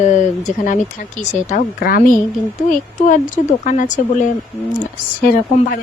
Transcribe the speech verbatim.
যেখানে আমি থাকি সেটাও গ্রামে, কিন্তু একটু আধটু দোকান আছে বলে সেরকমভাবে